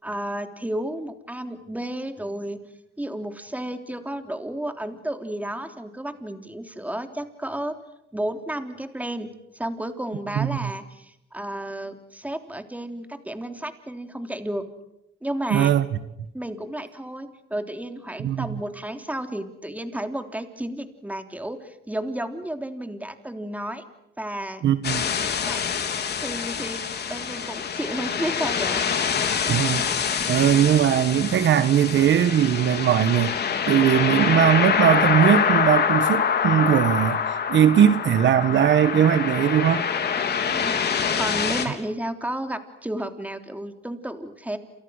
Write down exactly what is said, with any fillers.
ờ, thiếu mục A, mục B, rồi ví dụ mục C chưa có đủ ấn tượng gì đó, xong cứ bắt mình chỉnh sửa chắc cỡ bốn năm cái plan, xong cuối cùng báo là ờ, sếp ở trên cắt giảm ngân sách cho nên không chạy được. Nhưng mà À, mình cũng lại thôi, rồi tự nhiên khoảng tầm một tháng sau thì tự nhiên thấy một cái chiến dịch mà kiểu giống giống như bên mình đã từng nói và ừ. chạy, thì thì bên mình cũng chịu thôi chứ biết sao giờ. Ờ, nhưng mà những khách hàng như thế thì mệt mỏi rồi, tại vì mình bao mất bao tâm huyết bao công sức của ekip để làm ra cái kế hoạch đấy đúng không? Ừ. Còn bên bạn thì sao, có gặp trường hợp nào kiểu tương tự thế